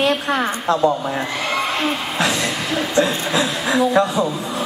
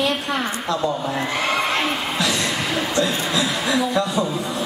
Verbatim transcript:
เทพค่ะเอาบอกมางงครับผม